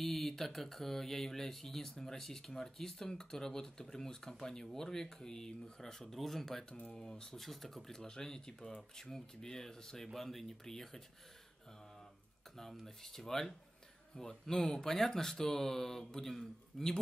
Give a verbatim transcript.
И так как я являюсь единственным российским артистом, кто работает напрямую с компанией Warwick, и мы хорошо дружим, поэтому случилось такое предложение, типа, почему тебе со своей бандой не приехать э, к нам на фестиваль. Вот. Ну, понятно, что будем не будем